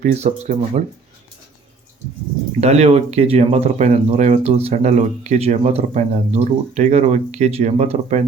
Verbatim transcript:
Please subscribe ಮಾಡ್ಕೊಳ್ಳಿ. ಡಾಲಿ ಹೋಗಿ K G ಎಂಬತ್ತು ರೂಪಾಯಿಂದ ನೂರೈವತ್ತು, ಸ್ಯಾಂಡಲ್ ಹೋಗಿ ಕೆ ಜಿ ಎಂಬತ್ತು ರೂಪಾಯಿಂದ ನೂರು, ಟೈಗರ್ ಹೋಗಿ ಕೆ ಜಿ ಎಂಬತ್ತು ರೂಪಾಯಿಂದ